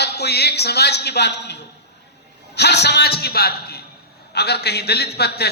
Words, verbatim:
कोई एक समाज की बात की हो, हर समाज की बात की, अगर कहीं दलित पर